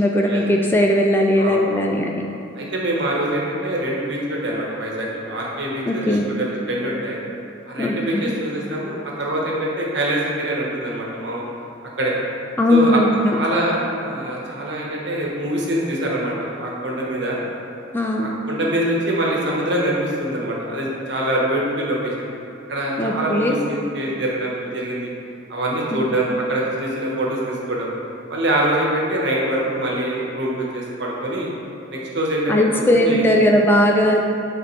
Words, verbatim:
కూడా మీకు ఎటు సైడ్ వెళ్ళాలి, ఎలా అవును. వెళ్ళాలి అని. అయితే మేము ఆ రోజేంటంటే రెండు బీచ్‌లుంటాయన్నమాట వైజాగ్‌లో. 'RK beach', okay. 'Rishikonda beach' రెండుంటాయి. ఆ రెండు ఓకే. బీచెస్ చూసేసాము. ఆ తర్వాతేంటంటే కైలాసగిరి అని ఉంటుందన్నమాట. మా అక్కడే. సో, అక్కడ అవునవును. చాలా ఆహ్, చాలా ఏంటంటే మూవీ సీన్స్ తీశారన్నమాట. ఆ కొండ మీద. ఆ! ఆ కొండ మీద నుంచి మళ్ళీ సముద్రం కనిపిస్తుందన్నమాట. అది చాలా బ్యూటిఫుల్ లొకేషన్. అక్కడ చాలా ఓకే. మూవీ సీన్స్ జ జరగడం జరిగింది. అవన్నీ చూడడం, ఓకే. అక్కడ చిన్న చిన్న ఫోటోస్ తీసుకోవడం. మళ్ళీ ఆ రోజేంటంటే నైట్ వరకు మళ్ళీ రూమ్‌కొచ్చేసి పడుకొని నెక్స్ట్ రోజేంటంటే అలసిపోయి పొద్దున్నే ఉంటారు గదా! బాగా.